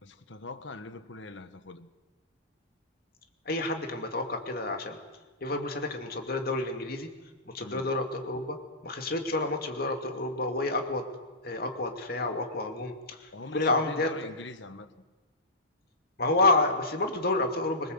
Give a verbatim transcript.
بس كنت اتوقع ان ليفربول هي اللي هتاخدها. اي حد كان بيتوقع كده، عشان ليفربول ساعتها كانت متصدره الدوري الانجليزي، متصدره دوري ابطال اوروبا، ما خسرتش ولا ماتش في دوري ابطال اوروبا، وهي اقوى آه، اقوى دفاع واقوى هجوم. هم كل اللي العوامل شايلين ديت. الدوري الانجليزي عامه. ما هو بس برضه دوري ابطال اوروبا كان